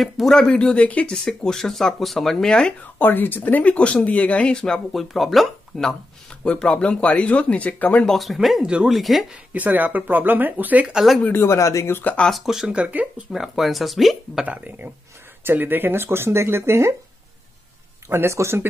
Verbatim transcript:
पूरा वीडियो देखिए जिससे क्वेश्चंस आपको समझ में आए और ये जितने भी क्वेश्चन दिए गए हैं इसमें आपको कोई प्रॉब्लम ना हो। कोई प्रॉब्लम क्वारीज हो तो नीचे कमेंट बॉक्स में हमें जरूर लिखें कि सर यहाँ पर प्रॉब्लम है, उसे एक अलग वीडियो बना देंगे, उसका आस्क क्वेश्चन करके उसमें आपको आंसर्स भी बता देंगे। चलिए देखें नेक्स्ट क्वेश्चन देख लेते हैं। और नेक्स्ट क्वेश्चन पे